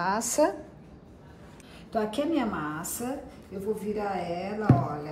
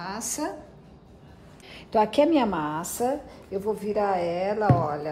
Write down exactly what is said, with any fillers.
Massa. Então, aqui é a minha massa. Eu vou virar ela, olha.